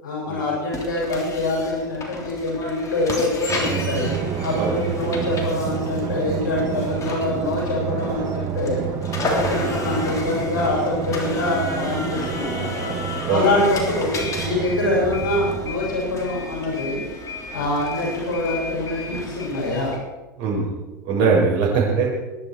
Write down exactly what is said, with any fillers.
మన అర్జెంట్గా పని చేయాలంటే చెప్పాలంటే ఆ పనికి నో చెప్పాలంటే ఇలాంటి నో చెప్పాలంటే అలాంటి ఈ దగ్గర ఏమన్నా నో చెప్పడం అన్నది ఆ నేర్చుకోవడానికి ఉన్నాయా? ఉన్నాయండి. ఎలా అంటే